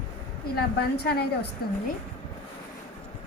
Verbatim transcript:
ఇలా బంచ్ అనేది వస్తుంది.